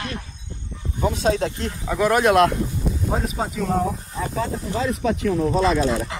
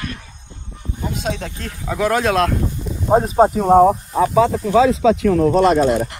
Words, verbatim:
aqui. Vamos sair daqui. Agora olha lá. Olha os patinhos lá, ó. A pata com vários patinhos novos. Olha lá, galera.